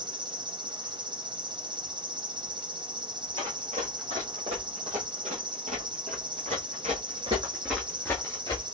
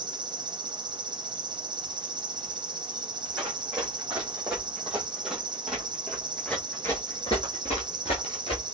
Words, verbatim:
(no speech)